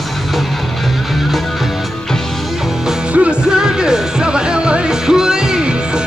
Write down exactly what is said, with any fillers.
Through the circus of L A Queen.